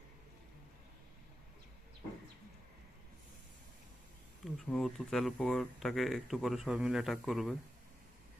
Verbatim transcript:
সম্ভবত তেল পোকাটাকে একটু পরে সবাই মিলে অ্যাটাক করবে।